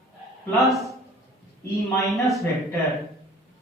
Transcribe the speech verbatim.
plus E minus vector